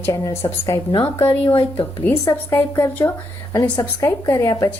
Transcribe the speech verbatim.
channel subscribe ન કરી હોય તો પ્લીઝ સબસ્ક્રાઈબ કરજો અને સબસ્ક્રાઈબ કર્યા પછી